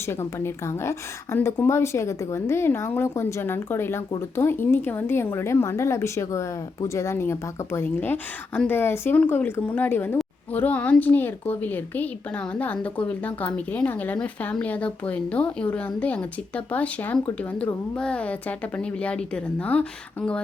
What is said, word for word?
அபிஷேகம் பண்ணியிருக்காங்க. அந்த கும்பாபிஷேகத்துக்கு வந்து நாங்களும் கொஞ்சம் நன்கொடையெல்லாம் கொடுத்தோம். இன்றைக்கி வந்து எங்களுடைய மண்டல அபிஷேக பூஜை தான் நீங்கள் பார்க்க போகிறீங்களே. அந்த சிவன் கோவிலுக்கு முன்னாடி வந்து ஒரு ஆஞ்சநேயர் கோவில் இருக்குது. இப்போ நான் வந்து அந்த கோவில் தான் காமிக்கிறேன். நாங்கள் எல்லாருமே ஃபேமிலியாக தான் போயிருந்தோம். இவர் வந்து எங்கள் சித்தப்பா ஷாம் குட்டி வந்து ரொம்ப சேட்டை பண்ணி விளையாடிட்டு இருந்தான். அங்கே